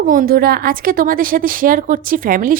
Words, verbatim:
বন্ধুরা, আজকে তোমাদের সাথে শেয়ার করছি ফ্যামিলি